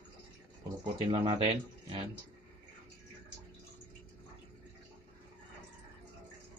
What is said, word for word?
Pulutin lang natin. Yan.